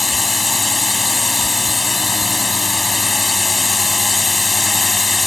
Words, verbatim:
(no speech)